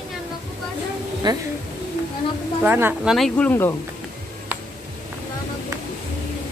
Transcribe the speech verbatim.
Eh? Lana, Lana gulung dong.